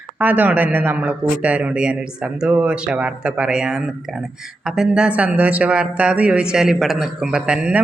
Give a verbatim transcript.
അതുകൊണ്ട് തന്നെ നമ്മളെ കൂട്ടുകാരോട് ഞാനൊരു സന്തോഷ വാർത്ത പറയാൻ നിൽക്കുകയാണ്. അപ്പം എന്താ സന്തോഷ വാർത്ത എന്ന് ചോദിച്ചാൽ ഇവിടെ നിൽക്കുമ്പോൾ തന്നെ